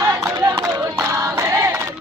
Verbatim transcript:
(no speech)